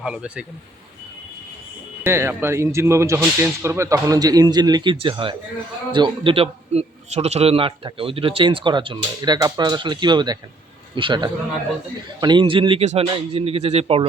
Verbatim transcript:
ভালো বেসিক্যালি আপনার engine movement যখন চেঞ্জ করবে তখন যে ইঞ্জিন লিকেজ যে হয়, যে দুটো ছোটো ছোটো নাট থাকে ওই দুটো চেঞ্জ করার জন্য, এটাকে আপনারা আসলে কীভাবে দেখেন বিষয়টা? মানে ইঞ্জিন লিকেজ হয় না, ইঞ্জিন লিকেজে যে প্রবলেম